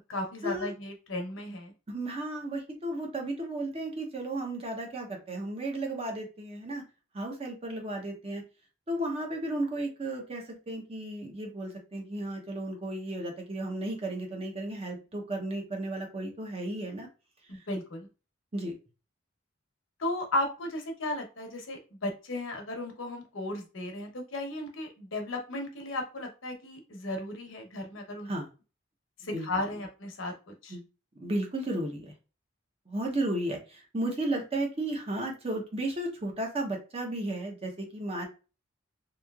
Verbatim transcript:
काफ़ी ज़्यादा हाँ। ये ट्रेंड में है। हम हाँ, वही तो वो तभी तो बोलते हैं कि चलो हम ज़्यादा क्या करते हैं, हम मेड लगवा देते हैं, है ना? हाउस हेल्पर लगवा देते हैं। तो वहाँ पे फिर उनको एक कह सकते हैं कि ये बोल सकते हैं कि हाँ, चलो उनको ये हो जाता है कि हम नहीं करेंगे तो नहीं करेंगे, हेल्प तो करने करने वाला कोई तो है ही, है ना? बिल्कुल। जी। तो आपको जैसे क्या लगता है जैसे बच्चे हैं अगर उनको हम कोर्स दे रहे हैं तो क्या ये उनके डेवलपमेंट के लिए आपको लगता है कि ज़रूरी है घर में अगर उनको हाँ, सिखा रहे बिल्कुल। हैं अपने साथ कुछ? हुँ, बिल्कुल ज़रूरी है। बहुत ज़रूरी है। मुझे लगता है कि हाँ, छो बेशक छोटा-सा बच्चा भी है, जैसे कि मान